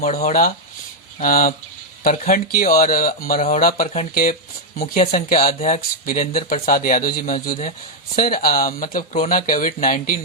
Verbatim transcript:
मढ़ौरा प्रखंड की और मढ़ौरा प्रखंड के मुखिया संघ के अध्यक्ष वीरेंद्र प्रसाद यादव जी मौजूद है। सर आ, मतलब कोरोना कोविड नाइन्टीन